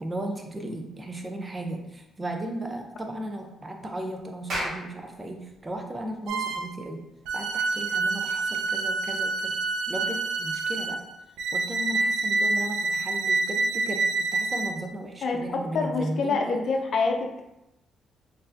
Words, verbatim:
اللي هو انت بتقولي ايه، احنا مش فاهمين حاجه. فبعدين بقى طبعا انا قعدت اعيط انا وصحابي مش عارفه ايه. روحت بقى انا في ماما صاحبتي قوي، قعدت احكي لها ماما ده حصل كذا وكذا وكذا، اللي هو بجد دي مشكله بقى. قلت لها ماما انا حاسه ان دي عمرها ما هتتحل، وبجد كان كنت حاسه ان منظرنا وحش كانت كلنا كنا اكتر مشكله متذنبين قوي. قابلتيها في حياتك؟